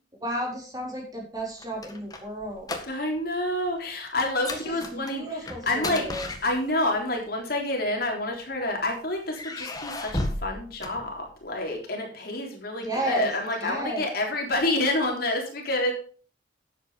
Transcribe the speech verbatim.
Wow, this sounds like the best job in the world. I know. I love that he was wanting. I'm like, I know. I'm like, once I get in, I want to try to. I feel like this would just be such a fun job. Like, and it pays really good. Yes, I'm like, I want to get yes. everybody in on this because